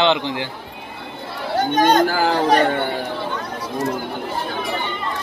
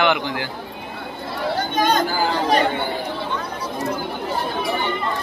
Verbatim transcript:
இருக்கும் இது